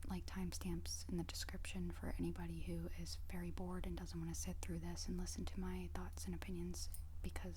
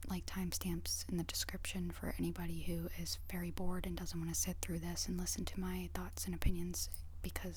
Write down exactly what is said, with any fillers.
like timestamps in the description for anybody who is very bored and doesn't want to sit through this and listen to my thoughts and opinions, because